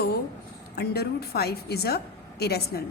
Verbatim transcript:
So under root five is a irrational number.